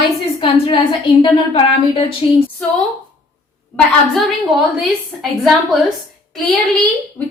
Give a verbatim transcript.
Noise is considered as an internal parameter change. So by observing all these examples, clearly we